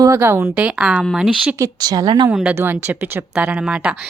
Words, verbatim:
ఎక్కువగా ఉంటే ఆ మనిషికి చలనం ఉండదు అని చెప్పి చెప్తారనమాట.